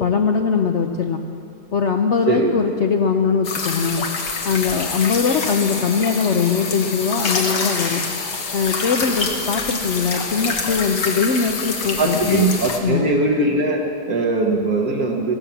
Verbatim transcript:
பல மடங்கு நம்ம அதை வச்சிடலாம். ஒரு ஐம்பது ரூபாய்க்கு ஒரு செடி வாங்கணும்னு வச்சுக்கோங்க, அந்த ஐம்பது ரூபா கொஞ்சம் கம்மியாக தான் வரும், இருபத்தஞ்சி ரூபா அந்த மாதிரி தான் வரும். டேபிள் ரோஸ் பார்த்துருக்கீங்களா? சின்ன பூ வந்து வெயில் நேரத்தில் பூ.